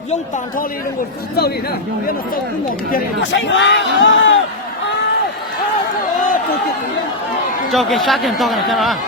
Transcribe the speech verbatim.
用当朝的人给造的呢，别那造的那不对。我谁啊？啊啊！这给啥点到了，先生啊？